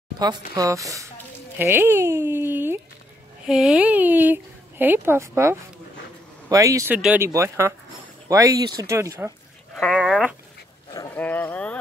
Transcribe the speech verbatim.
Puff Puff. Hey. Hey. Hey, Puff Puff. Why are you so dirty, boy, huh? Why are you so dirty, huh? Huh?